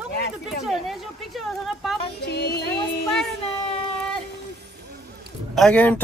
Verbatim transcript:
Yeah, the picture. There's your picture of Papa. Spider-Man. Again.